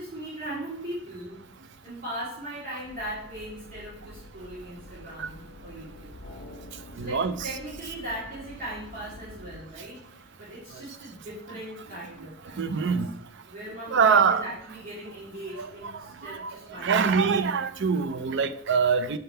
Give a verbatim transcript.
meet random people and pass my time that way instead of just scrolling Instagram or YouTube. Like, nice. Technically, that is a time pass as well, right? But it's just a different kind of time pass Mm-hmm. where my mind is Uh, actually getting engaged instead of just for mindlessly me scrolling. too, like uh,